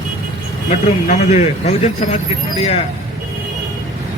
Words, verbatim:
மற்றும் நமது பகுஜன் சமாஜ் கட்சியினுடைய